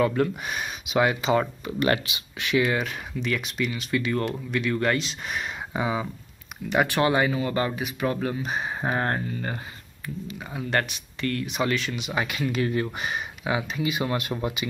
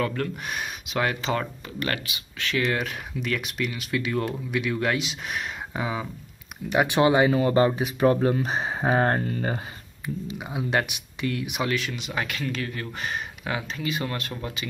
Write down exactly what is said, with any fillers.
problem. So I thought let's share the experience with you with you guys. Um, that's all I know about this problem, and, uh, and that's the solutions I can give you. Uh, thank you so much for watching.